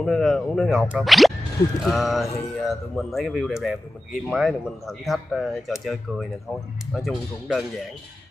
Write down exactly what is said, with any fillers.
nó uống nước ngọt đâu. À, thì à, tụi mình thấy cái view đẹp đẹp thì mình ghim máy, tụi mình thử thách uh, trò chơi cười này thôi. Nói chung cũng đơn giản.